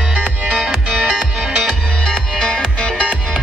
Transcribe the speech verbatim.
(no speech)